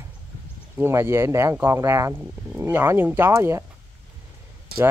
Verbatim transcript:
Nhưng mà về anh đẻ con con ra nhỏ như con chó vậy á. Rồi